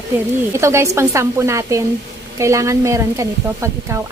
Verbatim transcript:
battery. Ito guys, pang sampo natin. Kailangan meron ka nito pag ikaw